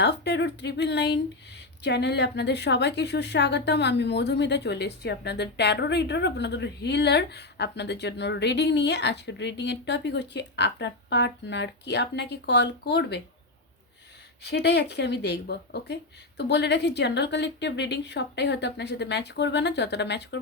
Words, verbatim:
After triple nine চ্যানেলে আপনাদের সবাইকে সুস্বাগতম। আমি মধুমিতা চলে এসেছি আপনাদের ট্যারো রিডার, আপনাদের হিলার, আপনাদের জন্য রিডিং নিয়ে। আজকের রিডিংয়ের টপিক হচ্ছে আপনার পার্টনার কি আপনাকে কল করবে, সেটাই আজকে আমি দেখব। ওকে, তো বলে রাখি জেনারেল কালেকটিভ রিডিং সবটাই হয়তো আপনার সাথে ম্যাচ করবে না, যতটা ম্যাচ করবে